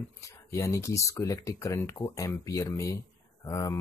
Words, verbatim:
यानी कि इसको इलेक्ट्रिक करंट को एम्पियर में